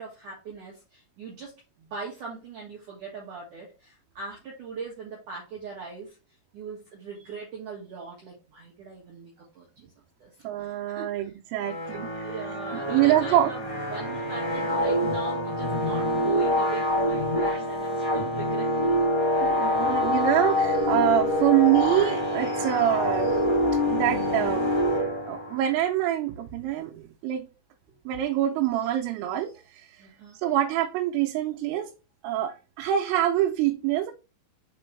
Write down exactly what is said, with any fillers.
of happiness, you just buy something and you forget about it. After two days, when the package arrives, you will s- regretting a lot, like, why did I even make a purchase of this? Uh, exactly. Yeah, You know like I how have one package right now which is not going away from my hand, and I'm still regretting it. Uh, you know, uh, for me, it's uh, that uh, when I'm like, when I'm like when I go to malls and all. Uh-huh. So what happened recently is uh, I have a weakness.